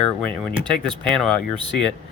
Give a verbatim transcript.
When, when you take this panel out, you'll see it